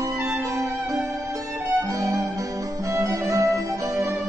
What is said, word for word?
(no speech)